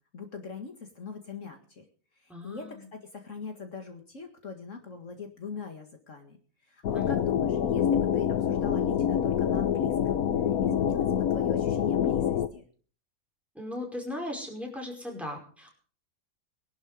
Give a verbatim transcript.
будто границы становятся мягче. И это, А. кстати, сохраняется даже у тех, кто одинаково владеет двумя языками. А как думаешь, если бы ты обсуждала лично только на английском, изменилось бы твое ощущение близости? Ну, ты знаешь, мне кажется, да.